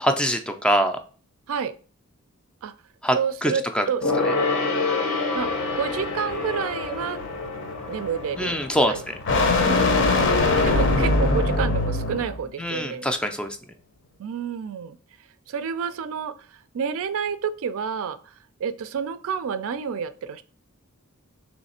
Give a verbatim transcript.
はちじとかはい。あ、そうはくじとかするとですかね。ま、ごじかんぐらいは眠れるうん、そうなんすね。でも結構ごじかんでも少ない方でうーん、すよね。確かにそうですね。うーん。それはその、寝れない時は、えっと、その間は何をやってらし